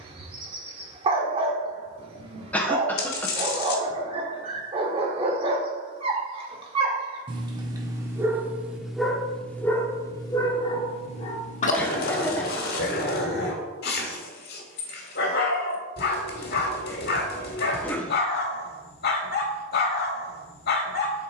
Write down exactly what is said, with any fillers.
(no speech)